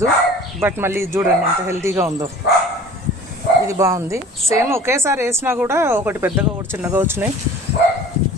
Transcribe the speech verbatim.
But మళ్ళీ చూడండి ఎంత హెల్తీగా ఉందో. ఇది బాగుంది. సేమ్ ఒకేసారి వేసినా కూడా ఒకటి పెద్దగా ఒకటి చిన్నగా వచ్చినాయి.